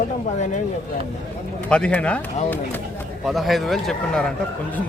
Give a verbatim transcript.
పదిహేనా? అవునండి, పదహైదు వేలు చెప్పున్నారంట. కొంచెం